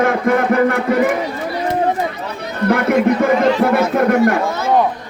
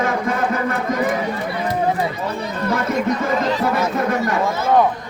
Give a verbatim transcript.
ফলাফল না পেলে মাঠের ভিতরে প্রবেশ করবেন না।